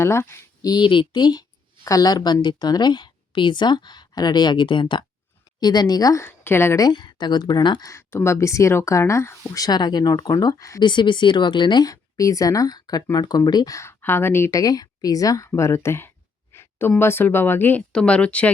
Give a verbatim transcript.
ಅಲ್ಲ ಈ ರೀತಿ ಕಲರ್ ಬಂದಿತ್ತು ಅಂದರೆ ಪಿಜ್ಜಾ ರೆಡಿಯಾಗಿದೆ ಅಂತ. ಇದನ್ನೀಗ ಕೆಳಗಡೆ ತೆಗೆದುಬಿಡೋಣ. ತುಂಬ ಬಿಸಿ ಇರೋ ಕಾರಣ ಹುಷಾರಾಗಿ ನೋಡಿಕೊಂಡು ಬಿಸಿ ಬಿಸಿ ಇರುವಾಗಲೇ ಪಿಜ್ಜಾನ ಕಟ್ ಮಾಡ್ಕೊಂಬಿಡಿ. ಆಗ ನೀಟಾಗಿ ಪಿಜ್ಜಾ ಬರುತ್ತೆ. ತುಂಬ ಸುಲಭವಾಗಿ ತುಂಬ ರುಚಿಯಾಗಿ